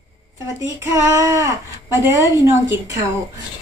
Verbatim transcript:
สวัสดีค่ะมาเด้อพี่น้องกินข้าว